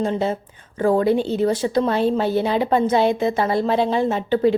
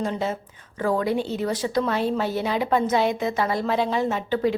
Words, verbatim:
ുന്നുണ്ട്. റോഡിന് ഇരുവശത്തുമായി മയ്യനാട് പഞ്ചായത്ത് തണൽ മരങ്ങൾ നട്ടുപിടി